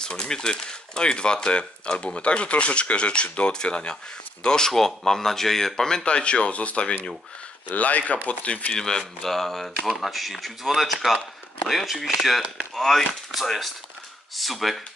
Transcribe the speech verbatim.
są limity. No i dwa te albumy. Także troszeczkę rzeczy do otwierania doszło, mam nadzieję. Pamiętajcie o zostawieniu lajka pod tym filmem, naciśnięciu dzwoneczka. No i oczywiście, oj, co jest? Subek